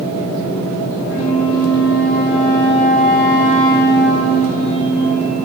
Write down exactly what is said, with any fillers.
(no speech)